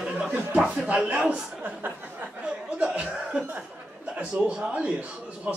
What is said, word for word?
Buffet a laus. Und da, da ist so Harley, so